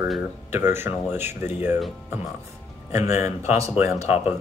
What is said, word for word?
devotional-ish video a month. And then possibly on top of